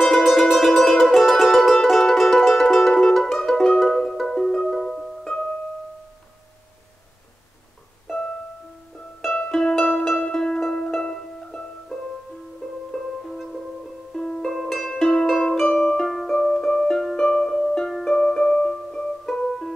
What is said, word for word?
(no speech)